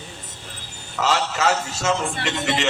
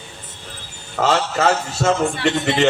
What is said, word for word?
आज काय दिशा मोदींनी दिली